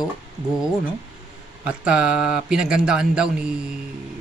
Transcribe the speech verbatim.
Go uno at uh, pinagandaan daw ni